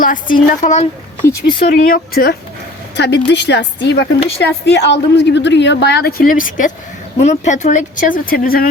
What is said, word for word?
Lastiğinde falan hiçbir sorun yoktu. Tabi dış lastiği. Bakın dış lastiği aldığımız gibi duruyor. Bayağı da kirli bisiklet. Bunu petrole gideceğiz ve temizlememiz